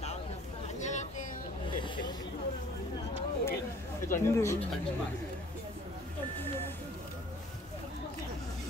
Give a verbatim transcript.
근데